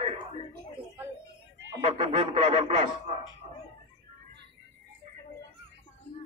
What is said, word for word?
Nomor punggung delapan belas.